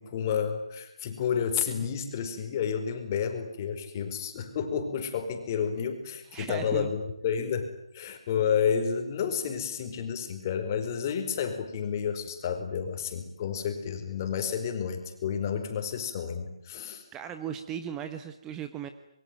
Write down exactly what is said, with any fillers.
com uma figura sinistra, assim, aí eu dei um berro, que acho que os- o shopping inteiro ouviu, que tava lá dentro ainda, mas não sei nesse sentido assim, cara, mas às vezes a gente sai um pouquinho meio assustado dela, assim, com certeza, ainda mais se é de noite, eu ir na última sessão ainda. Cara, gostei demais dessas tuas recomendações.